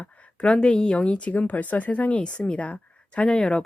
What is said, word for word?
그런데 이 영이 지금 벌써 세상에 있습니다. 자녀 여러분,